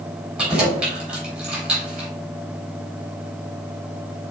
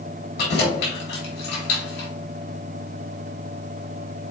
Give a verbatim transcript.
(no speech)